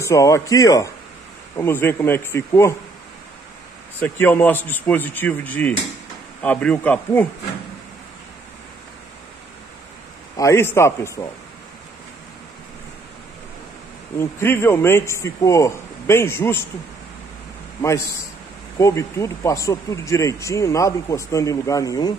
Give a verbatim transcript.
Pessoal, aqui ó, vamos ver como é que ficou. Isso aqui é o nosso dispositivo de abrir o capô. Aí está, pessoal. Incrivelmente ficou bem justo, mas coube tudo, passou tudo direitinho, nada encostando em lugar nenhum.